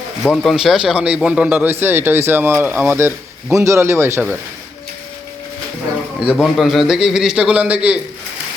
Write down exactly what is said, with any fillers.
বন্টন শেষ, এখন এই বন্টনটা রয়েছে, এটা হচ্ছে আমার আমাদের গুঞ্জর আলী ভাই সাহেবের। এই যে বন্টন শেষ, দেখি ফ্রিজটা খুলেন দেখি।